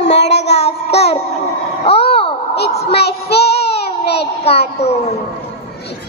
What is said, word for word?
Madagascar. Oh, it's my favorite cartoon.